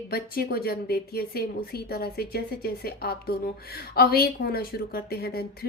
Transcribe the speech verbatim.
बच्चे को जन्म देती है, सेम उसी तरह से जैसे जैसे आप दोनों अवेक होना शुरू करते हैं, देन